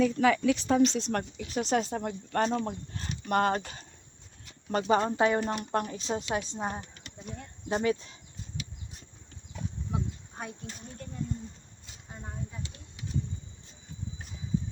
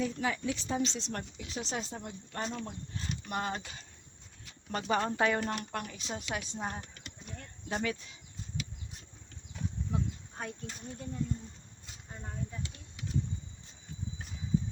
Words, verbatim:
next time sis mag-exercise na mag ano mag mag magbaon tayo ng pang-exercise na damit. damit. Mag-hiking kami ganyan ano namin dati.